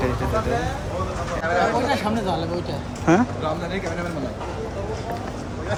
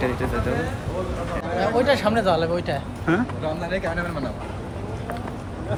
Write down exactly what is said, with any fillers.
ওইটা সামনে যাওয়া লাগবে ওইটা হ্যাঁ